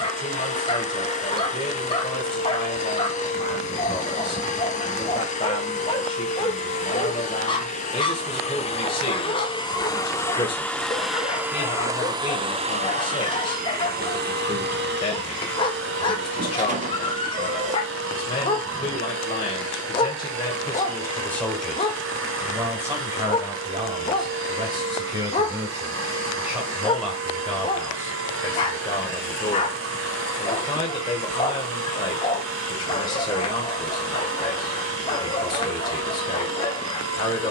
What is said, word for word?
Two months later, they appeared in the forest of Diadem and the Robbers. And with that band, the chieftain was Marlowe Lamb. Davis was a pilgrim he seemed, and to prison. He had never been in a private service, because it was food and dead, and he was discharged from that. His men flew like lions, presenting their pistols to the soldiers, and while some carried out the arms, the rest secured the military, and shut them all up in the guardhouse, facing the guard on the door. They replied that they were iron and plate, which were necessary articles in that case, for the possibility of escape, carried on